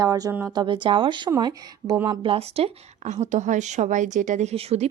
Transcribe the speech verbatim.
যাওয়ার জন্য। তবে যাওয়ার সময় বোমা ব্লাস্টে আহত হয় সবাই, যেটা দেখে সুদীপ